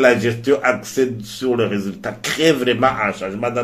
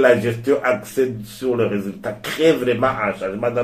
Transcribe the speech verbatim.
La gestion accède sur le résultat, crée vraiment un changement dans